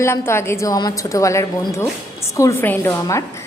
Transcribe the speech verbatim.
বললাম তো আগে যে আমার ছোটোবেলার বন্ধু, স্কুল ফ্রেন্ডও আমার।